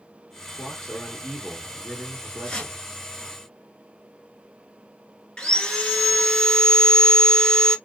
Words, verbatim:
Flocks are on evil, riven to blessing.